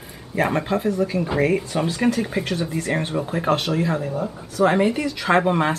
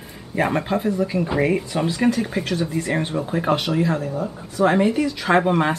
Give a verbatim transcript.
Yeah, my puff is looking great. So I'm just gonna take pictures of these earrings real quick. I'll show you how they look. So I made these tribal mask